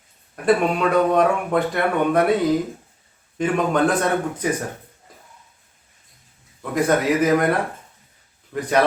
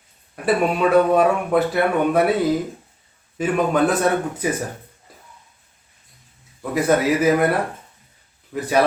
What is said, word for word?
అంటే Mummidivaram bus stand ఉందని మీరు మాకు మళ్ళీసారి గుర్తు చేశారు. ఓకే సార్, ఏది ఏమైనా మీరు చాలా